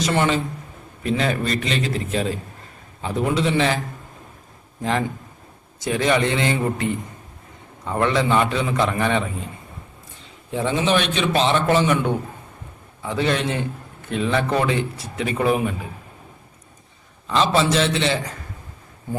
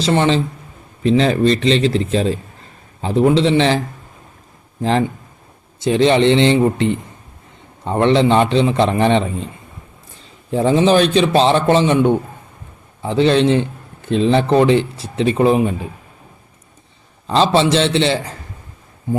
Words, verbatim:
ശേഷമാണ് പിന്നെ വീട്ടിലേക്ക് തിരിക്കാറ്. അതുകൊണ്ട് തന്നെ ഞാൻ ചെറിയ അളിയനെയും കൂട്ടി അവളുടെ നാട്ടിൽ നിന്ന് കറങ്ങാനിറങ്ങി. ഇറങ്ങുന്ന വഴിക്ക് ഒരു പാറക്കുളം കണ്ടു. അത് കഴിഞ്ഞ് കിളിനക്കോട് ചിറ്റടിക്കുളവും കണ്ട്. ആ പഞ്ചായത്തിലെ